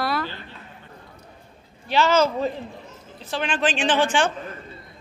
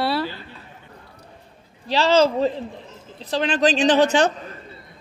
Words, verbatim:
Yo, so we're not going in the hotel?